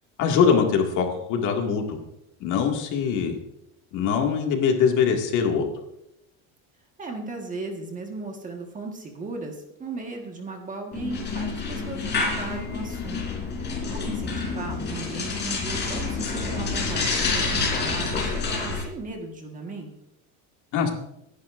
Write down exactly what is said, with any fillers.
Ajuda a manter o foco com cuidado mútuo, não se não em deme desmerecer o outro. É, muitas vezes, mesmo mostrando fontes seguras, o medo de magoar alguém faz as pessoas evitarem o assunto. Incentivar o ambiente onde todos se sintam à vontade para compartilhar informações sem medo de julgamento?